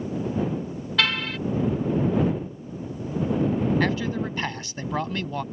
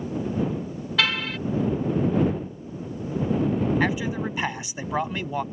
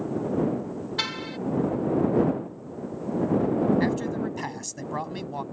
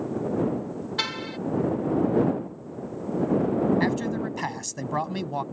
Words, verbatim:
After the repast, they brought me water.